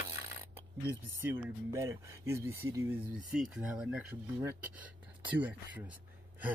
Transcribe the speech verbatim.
U S B C would have been better. U S B C to U S B C because I have an extra brick. Got two extras.